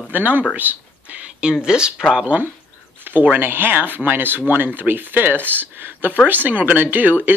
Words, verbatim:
the numbers. In this problem, four and a half minus one and three fifths, the first thing we're going to do is